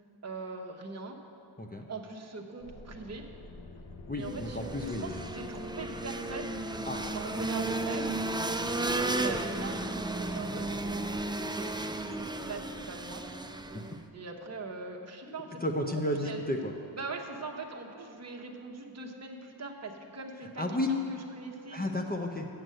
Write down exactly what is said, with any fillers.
Heu, rien. OK. En plus, ce compte privé et en Oui, fait, donc en plus, je pense oui. qu'il s'est trompé de personne parce que j'ai Ah. envoyé un message et heu, et je sais pas si c'est à moi et après, heu, je sais pas, en fait, Tu as heu, en continué à plus elle discuter, quoi. bah, ouais, c'est ça, en fait, en plus, je lui ai répondu deux semaines plus tard parce que comme c'est pas Ah quelqu'un que oui! je connaissais Ah d'accord, OK.